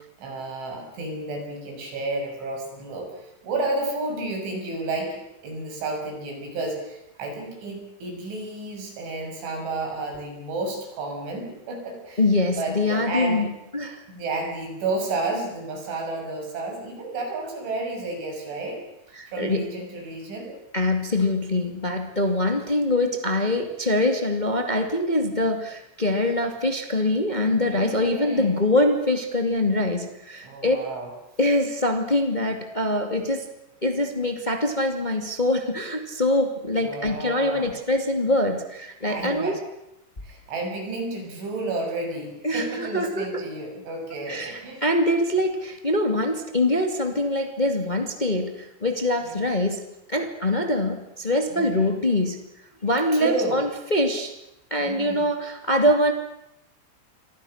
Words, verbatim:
uh, thing that we can share across the globe. What other food do you think you like in the South Indian? Because I think it, idlis and sambar are the most common, Yes, but they are the. and yeah, and the dosas, the masala dosas, even that also varies, I guess, right? From region to region. Absolutely. But the one thing which I cherish a lot, I think, is the Kerala fish curry and the rice, or even the Mm. gold fish curry and rice. Oh, It wow. is something that uh, it just it just makes satisfies my soul so like I cannot even Oh, express in words. Like and I'm, also I'm beginning to drool already listening to you. Okay. and there's like you know once India is something like there's one state which loves rice and another swears by Mm-hmm. rotis. One lives on True. fish and you know other one